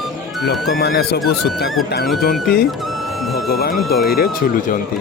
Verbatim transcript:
ଲୋକମାନେ ସବୁ ସୂତାକୁ ଟାଣୁଛନ୍ତି, ଭଗବାନ ଦଳିରେ ଝୁଲୁଛନ୍ତି।